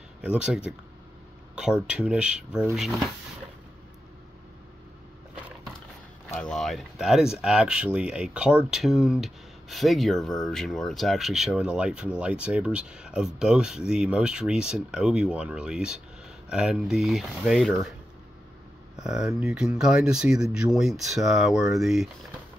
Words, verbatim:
It looks like the cartoonish version. I lied. That is actually a cartooned figure version where it's actually showing the light from the lightsabers of both the most recent Obi-Wan release and the Vader. And you can kind of see the joints uh, where the